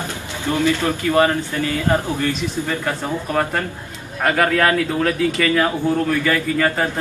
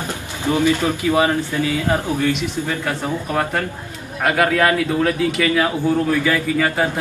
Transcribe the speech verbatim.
دومي تركي وانا نسني أر أوجيسي سوبر كاسمو قبتن أجر يعني دولة دين كينيا أهورو ميجاي كينيا